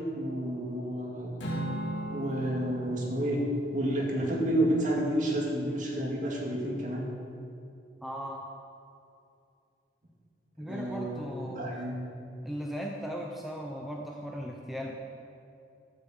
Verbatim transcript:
و و واسمه إيه، والكنافات منه بيتزا دي مش رسمي، دي مش غريبة شويتين كمان. اه. غير برضو آه لا يعني. اللي زعلت قوي بسببه برضو حوار الاغتيال.